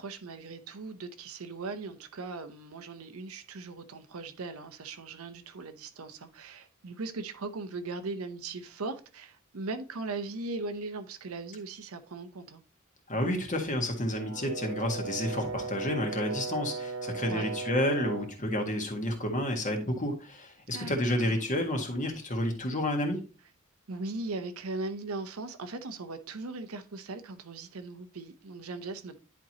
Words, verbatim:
proches malgré tout, d'autres qui s'éloignent. En tout cas, heu, moi j'en ai une, je suis toujours autant proche d'elle, hein, ça change rien du tout la distance, hein. Du coup, est-ce que tu crois qu'on peut garder une amitié forte, même quand la vie éloigne les gens? Parce que la vie aussi, c'est à prendre en compte, hein. Ah oui, tout à fait, hein, certaines amitiés tiennent grâce à des efforts partagés malgré la distance. Ça crée des Ouais, rituels où tu peux garder des souvenirs communs et ça aide beaucoup. Est-ce que tu as ouais. déjà des rituels ou un souvenir qui te relie toujours à un ami? Oui, avec un ami d'enfance, en fait, on s'envoie toujours une carte postale quand on visite un nouveau pays. Donc j'aime bien, c'est notre